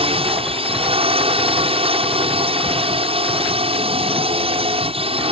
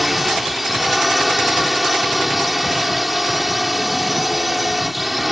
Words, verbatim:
(no speech)